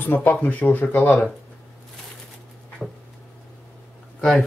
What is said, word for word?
вкусно пахнущего шоколада. Кайф.